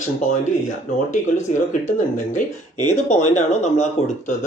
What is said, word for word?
പോയിന്റിൽ ഇല്ല. Not equal to zero കിട്ടുന്നുണ്ടെങ്കിൽ ഏത് പോയിന്റ് ആണോ നമ്മൾ ആ കൊടുത്തത്